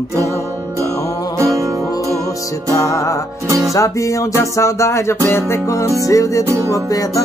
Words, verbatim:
Onde você tá? Sabe onde a saudade aperta? É quando seu dedo aperta